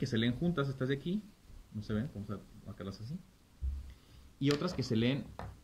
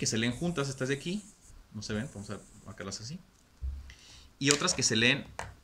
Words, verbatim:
que se leen juntas, estas de aquí, no se ven, vamos a marcarlas así. Y otras que se leen